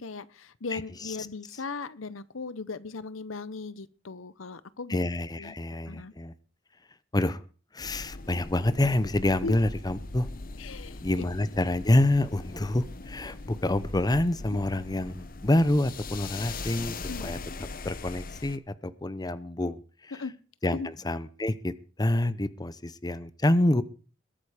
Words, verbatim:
Kayak dia dia Medis. bisa dan aku juga bisa mengimbangi gitu, kalau aku Iya gitu iya sih, iya iya heeh. iya. Waduh, banyak banget ya yang bisa diambil dari kamu tuh. Gimana caranya untuk buka obrolan sama orang yang baru ataupun orang asing Mhm. supaya tetap terkoneksi ataupun nyambung. Mhm. Jangan sampai kita di posisi yang canggung.